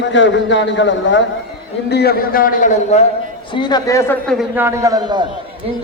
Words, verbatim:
விஞ்ஞானிகள் அல்ல, இந்திய விஞ்ஞானிகள் அல்ல, சீன தேசத்து விஞ்ஞானிகள் அல்ல.